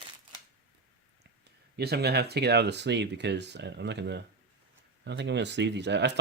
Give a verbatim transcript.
I guess I'm gonna have to take it out of the sleeve because I, I'm not gonna. I don't think I'm gonna sleeve these. I, I thought.